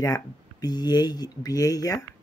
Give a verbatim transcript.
La Biella